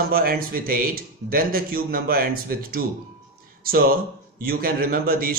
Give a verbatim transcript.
number ends with eight, then the cube number ends with two. So you can remember these